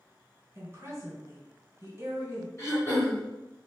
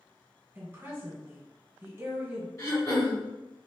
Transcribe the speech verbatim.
And presently, the area